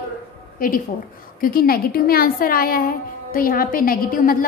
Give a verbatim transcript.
eighty four, क्योंकि negative में answer आया है तो यहाँ पे नेगेटिव मतलब